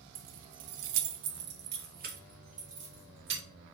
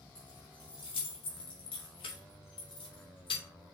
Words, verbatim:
(no speech)